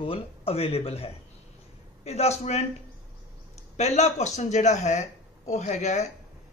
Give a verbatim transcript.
ਕੋਲ ਅਵੇਲੇਬਲ ਹੈ। ਇਹਦਾ ਸਟੂਡੈਂਟ ਪਹਿਲਾ ਕੁਐਸਚਨ ਜਿਹੜਾ ਹੈ ਉਹ ਹੈਗਾ